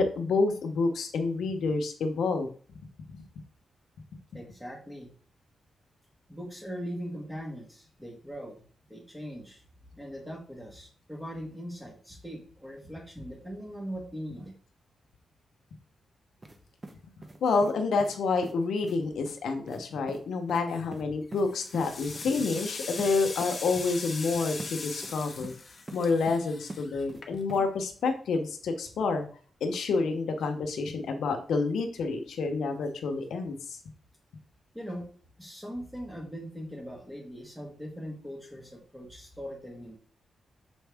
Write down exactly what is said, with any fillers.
Both books and readers evolve. Exactly. Books are living companions. They grow, they change, and adapt with us, providing insight, escape, or reflection depending on what we need. Well, and that's why reading is endless, right? No matter how many books that we finish, there are always more to discover, more lessons to learn, and more perspectives to explore, ensuring the conversation about the literature never truly ends. You know, something I've been thinking about lately is how different cultures approach storytelling